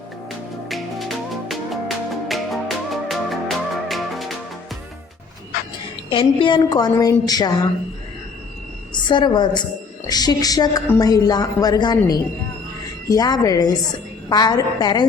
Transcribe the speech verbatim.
N P N कॉन्व्हेंटच्या सर्वच शिक्षक महिला वर्गांनी यावेळेस पार पॅरेंट्स